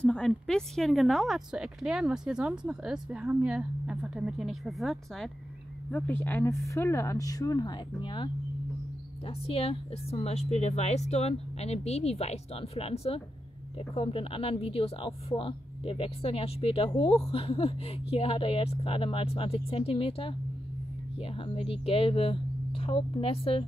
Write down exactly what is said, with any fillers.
noch ein bisschen genauer zu erklären, was hier sonst noch ist. Wir haben hier, einfach damit ihr nicht verwirrt seid, wirklich eine Fülle an Schönheiten, ja. Das hier ist zum Beispiel der Weißdorn, eine Baby-Weißdornpflanze. Der kommt in anderen Videos auch vor. Der wächst dann ja später hoch. Hier hat er jetzt gerade mal zwanzig Zentimeter. Hier haben wir die gelbe Taubnessel.